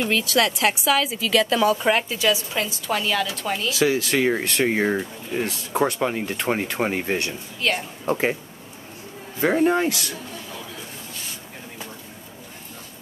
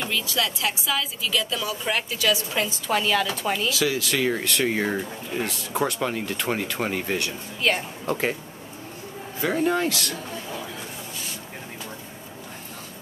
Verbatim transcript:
reach that text size. If you get them all correct, it just prints twenty out of twenty. So, so your so your is corresponding to twenty twenty vision. Yeah. Okay. Very nice.